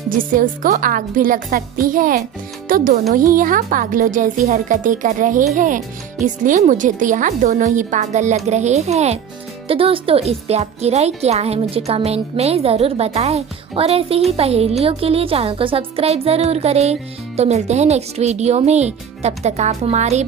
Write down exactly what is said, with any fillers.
जिससे उसको आग भी लग सकती है। तो दोनों ही यहाँ पागलों जैसी हरकतें कर रहे हैं, इसलिए मुझे तो यहाँ दोनों ही पागल लग रहे हैं। तो दोस्तों, इस पे आपकी राय क्या है मुझे कमेंट में ज़रूर बताएं और ऐसे ही पहेलियों के लिए चैनल को सब्सक्राइब ज़रूर करें। तो मिलते हैं नेक्स्ट वीडियो में, तब तक आप हमारे